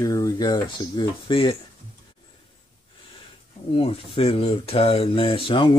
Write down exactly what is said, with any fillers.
Sure we got us a good fit. I want it to fit a little tighter than that, so I'm